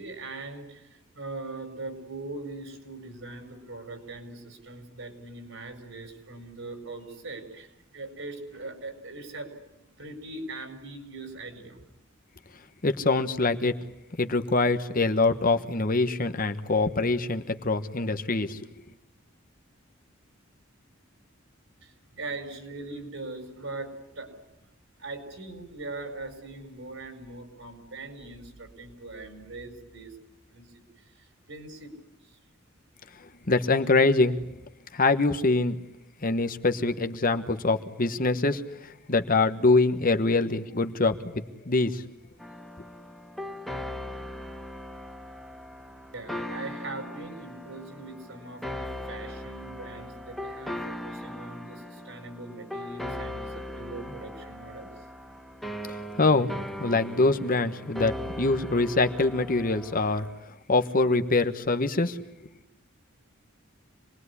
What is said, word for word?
and uh, the goal is to design the product and the systems that minimize waste from the outset. Uh, It's, uh, it's a pretty ambiguous idea. It sounds like it. It requires a lot of innovation and cooperation across industries. Yeah, it really does, but I think we are uh, seeing more and more companions starting to embrace these princip- principles. That's encouraging. Have you seen any specific examples of businesses that are doing a really good job with these? Yeah, I have been impressed with some of the fashion brands that have focusing on the sustainable materials and the circular production models. Oh, like those brands that use recycled materials or offer repair services?